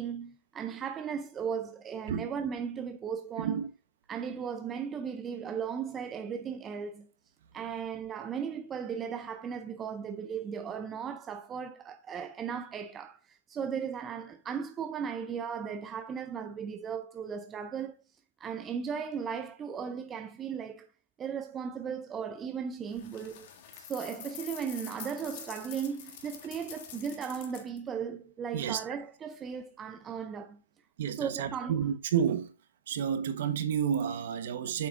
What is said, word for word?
and happiness was uh, never meant to be postponed, and it was meant to be lived alongside everything else. And uh, many people delay the happiness because they believe they are not suffered uh, uh, enough yet. So there is an, an unspoken idea that happiness must be deserved through the struggle, and enjoying life too early can feel like irresponsible or even shameful. So especially when others are struggling, this creates a guilt around the people, like uh, Yes, rest feels unearned. yes, So that's some absolutely true. So to continue, uh, as I was saying.